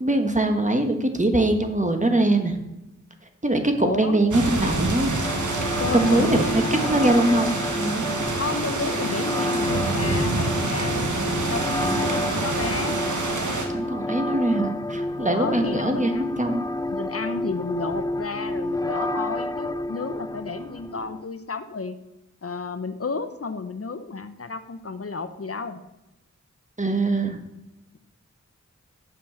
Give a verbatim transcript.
Biết làm sao mà lấy được cái chỉ đen trong người nó ra nè. Với lại cái cục đen đen nó nặng, trong muối thì phải cắt nó ra đúng không? Không lấy nó ra hả? Lại lúc ăn gỡ ra hết công. Mình ăn thì mình gọt ra rồi gỡ thôi, chứ nướng là phải để nguyên con tươi sống rồi à, mình ướp xong rồi mình nướng mà, ta đâu không cần phải lột gì đâu. À